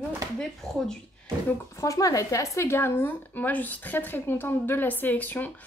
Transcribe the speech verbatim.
des produits. Donc franchement elle a été assez garnie, moi je suis très très contente de la sélection.